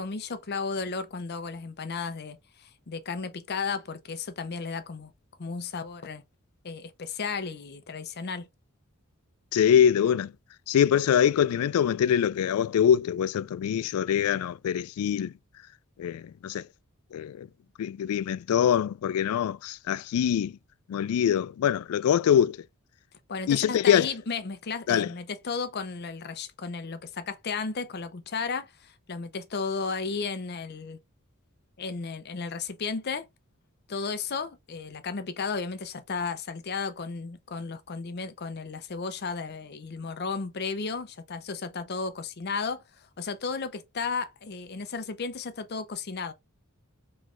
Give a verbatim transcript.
tomillo, clavo de olor cuando hago las empanadas de, de carne picada, porque eso también le da como, como un sabor eh, especial y tradicional. Sí, de una. Sí, por eso ahí condimento, meterle lo que a vos te guste. Puede ser tomillo, orégano, perejil, eh, no sé, eh, pi- pimentón, ¿por qué no? Ají, molido. Bueno, lo que a vos te guste. Bueno, Y entonces yo te hasta diría, ahí me, mezclas, eh, dale. metes todo con el, rell- con el- lo que sacaste antes, con la cuchara, lo metes todo ahí en el, en el, en el recipiente. Todo eso, eh, la carne picada obviamente ya está salteada con, con los condimentos, con el- la cebolla de- y el morrón previo, ya está, eso ya está todo cocinado. O sea, todo lo que está eh, en ese recipiente ya está todo cocinado.